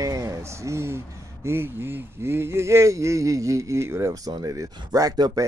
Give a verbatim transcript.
ass. Yeah, yeah, yeah, yeah, yeah, yeah, yeah, yeah, whatever song that is. Racked up ass.